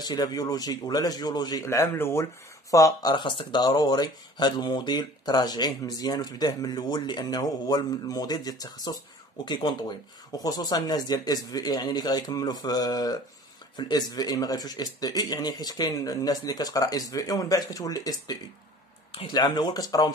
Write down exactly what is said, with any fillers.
لا بيولوجي ولا لا جيولوجي العام الاول، فراه خاصك ضروري هذا الموديل تراجعيه مزيان وتبداه من الاول، لانه هو الموديل ديال التخصص وكيكون طويل، وخصوصا الناس ديال اس في اي يعني اللي غيكملوا في في الاس في اي ما غيمشوش اس تي اي، يعني حيت كاين الناس اللي كتقرا اس في اي ومن بعد كتولي اس تي اي، حيت العام الاول كتقراو